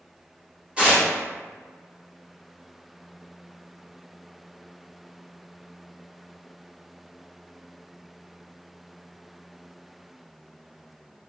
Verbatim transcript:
(no speech)